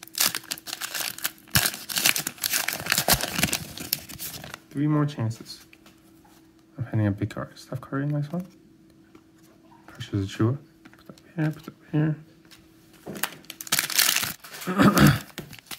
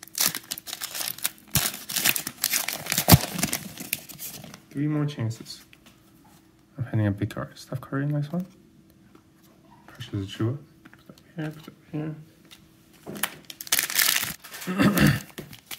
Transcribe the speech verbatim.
Three more chances of hitting a big card. Steph Curry, nice one. Precious Achiuwa. Put that here, put that here.